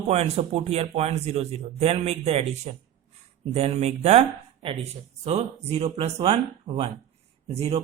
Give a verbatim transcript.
point, so put here zero point zero zero, then make the addition, then make the addition. So zero plus one, one, zero